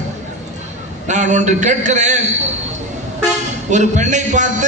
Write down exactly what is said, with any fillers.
நான் ஒன்று கேட்கிறேன், ஒரு பெண்ணை பார்த்து